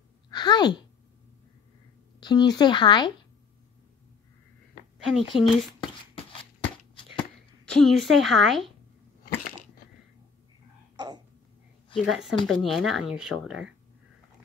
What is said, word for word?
Hi. Can you say hi? Penny, can you, can you say hi? You got some banana on your shoulder.